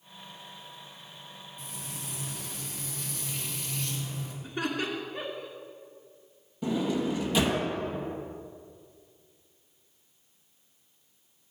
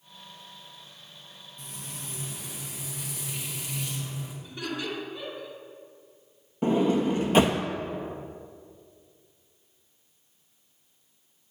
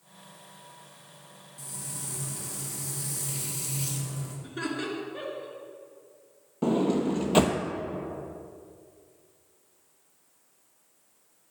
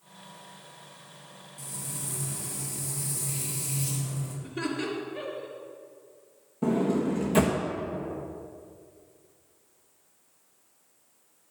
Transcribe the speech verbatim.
(no speech)